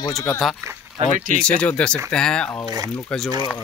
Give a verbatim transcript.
हो चुका था और पीछे जो देख सकते हैं और हम लोग का जो